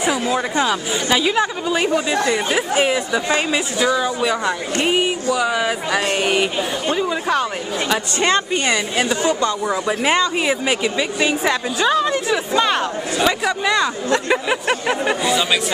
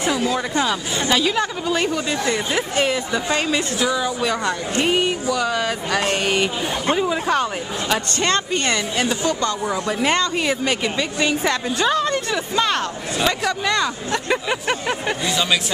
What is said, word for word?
Soon more to come. Now you're not gonna believe who this is. This is the famous Gerald Wilhite. He was a, what do you want to call it? A champion in the football world, but now he is making big things happen. Gerald, I need you to smile. Wake up now.